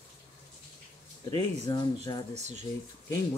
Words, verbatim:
Três anos já desse jeito. Quem